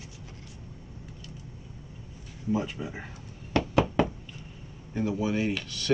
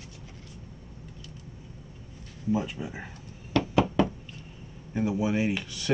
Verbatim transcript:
Much better. In the one eighty-six.